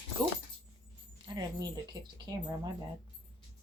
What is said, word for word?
Oh, I didn't mean to kick the camera, my bad.